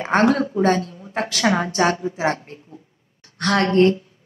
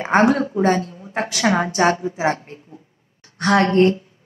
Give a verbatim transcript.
ಆಗಲೂ ಕೂಡ ನೀವು ತಕ್ಷಣ ಜಾಗೃತರಾಗಬೇಕು. ಹಾಗೆ